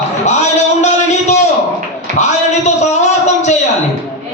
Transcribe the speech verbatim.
ఆయన ఉండాలి నీతో, ఆయన నీతో సహవాసం చేయాలి.